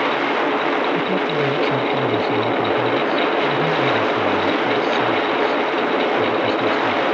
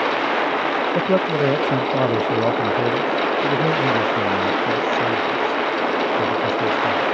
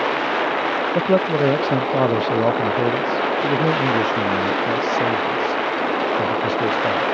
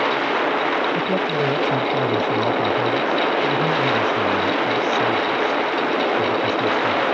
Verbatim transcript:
Reflecting that some fathers were often greatest, so the great leaders were not as sons, so because they thought